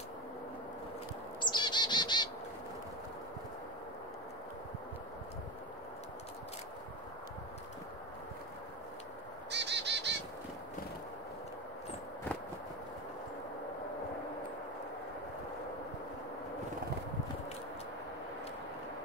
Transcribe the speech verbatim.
(no speech)